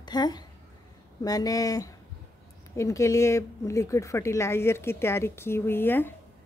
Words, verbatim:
है मैंने इनके लिए लिक्विड फर्टिलाइज़र की तैयारी की हुई है।